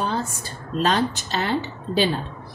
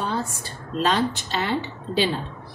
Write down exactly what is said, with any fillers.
fast lunch and dinner.